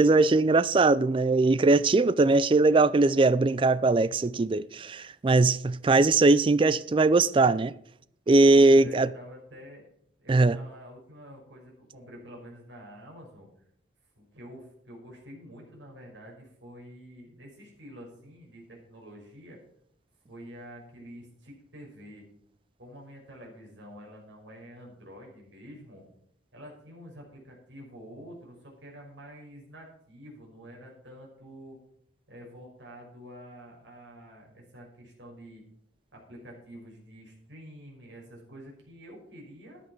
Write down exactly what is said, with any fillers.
eu achei engraçado, né? E criativo também, achei legal que eles vieram brincar com a Alexa aqui daí. Mas faz isso aí sim que acho que tu vai gostar, né? E... É, eu a- tava até. Eu Aham. tava, a última coisa que eu comprei, pelo menos na Amazon, que eu, que eu gostei muito, na verdade, foi nesse estilo assim de tecnologia, foi aquele Stick T V. Como a minha televisão ela não é Android mesmo, ela tinha uns aplicativos ou outros, só que era mais nativo, não era tanto eh, voltado a, a essa questão de aplicativos de streaming, essas coisas que eu queria